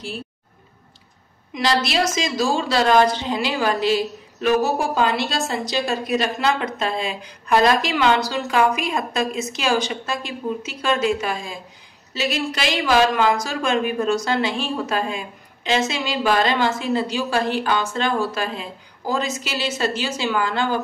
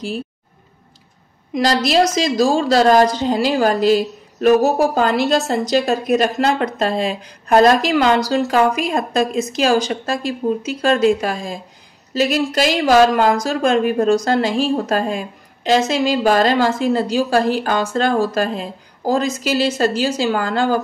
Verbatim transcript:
कि नदियों से दूर दराज रहने वाले लोगों को पानी का संचय करके रखना पड़ता है। हालांकि मानसून काफ़ी हद तक इसकी आवश्यकता की पूर्ति कर देता है, लेकिन कई बार मानसून पर भी भरोसा नहीं होता है। ऐसे में बारहमासी नदियों का ही आसरा होता है और इसके लिए सदियों से मानव